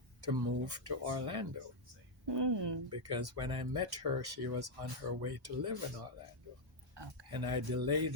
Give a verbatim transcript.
to move to Orlando. Mm. Because when I met her, she was on her way to live in Orlando. Okay. And I delayed